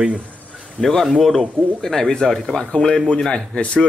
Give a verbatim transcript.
Mình nếu các bạn mua đồ cũ cái này bây giờ thì các bạn không lên mua như này. Ngày xưa